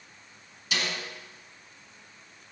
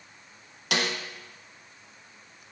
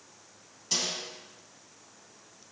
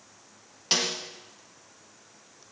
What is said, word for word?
(no speech)